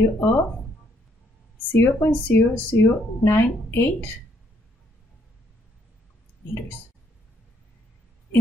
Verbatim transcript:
of zero point zero zero nine eight meters.